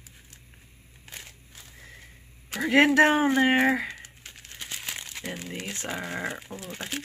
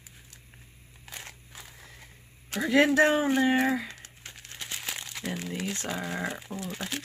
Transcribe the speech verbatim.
We're getting down there. And these are, oh, I think